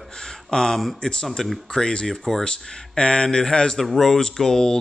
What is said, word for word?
Um, it's something crazy, of course. And it has the rose gold